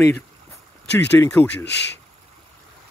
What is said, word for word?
Need Tuesday dating coaches.